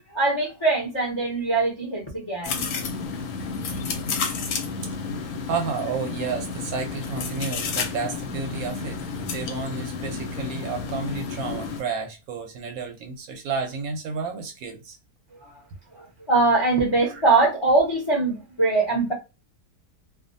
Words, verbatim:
I'll make friends and then reality hits again. Haha, oh yes, the cycle continues, but that's the beauty of it. Devon is basically a complete trauma crash course in adulting, socializing, and survival skills. Uh, and the best part, all these embra-